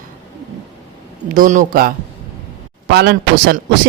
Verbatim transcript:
दोनों का पालन पोषण उसी